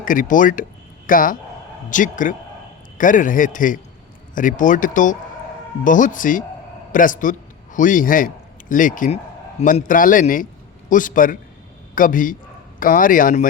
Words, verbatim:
Report का जिक्र कर रहे थे। रिपोर्ट तो बहुत सी प्रस्तुत हुई हैं, लेकिन मंत्रालय ने उस पर कभी कार्यान्वयन